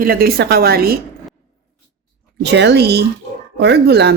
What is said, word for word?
ilagay sa kawali, jelly, or gulaman.